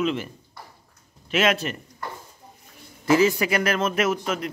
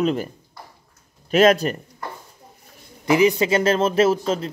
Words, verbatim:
বলবে, ঠিক আছে? তিরিশ সেকেন্ডের মধ্যে উত্তর দিতে